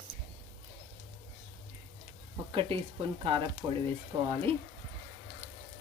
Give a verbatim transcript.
ఒక tea spoon కారపొడి వేసుకోవాలి.